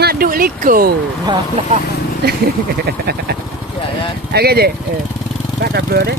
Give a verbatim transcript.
Ngaduk liko. Ya ya. Oke je. Pak kabel deh.